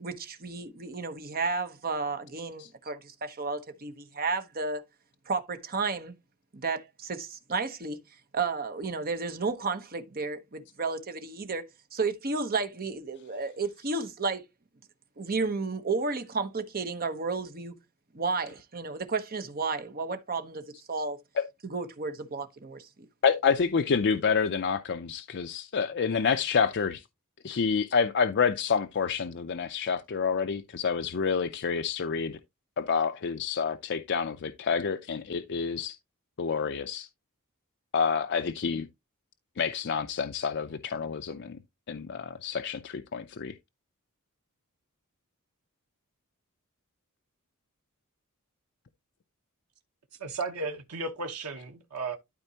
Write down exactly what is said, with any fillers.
which we, we you know we have uh, again according to special relativity, we have the proper time that sits nicely. Uh, you know, there, there's no conflict there with relativity either. So it feels like we, it feels like we're overly complicating our worldview. Why? You know, the question is why? Well, what problem does it solve to go towards a block universe view? I, I think we can do better than Occam's, because uh, in the next chapter, he I've I've read some portions of the next chapter already because I was really curious to read about his uh, takedown of Vic Taggart, and it is glorious. Uh, I think he makes nonsense out of eternalism in in uh, section three point three. Sadia, to your question, uh,